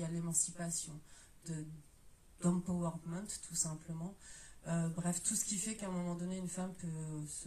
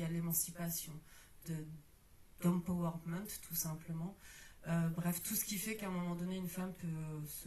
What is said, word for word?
à l'émancipation, d'empowerment tout simplement. Euh, bref, tout ce qui fait qu'à un moment donné, une femme peut se